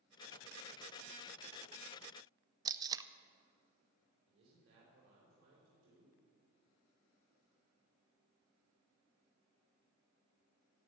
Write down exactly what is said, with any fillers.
Isn't that what I'm trying to do?